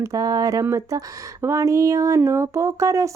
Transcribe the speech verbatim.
રમતા રમતા વાણિયાનો પોકાર